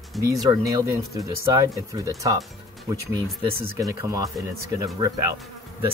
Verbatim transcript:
These are nailed in through the side and through the top, which means this is going to come off and it's going to rip out.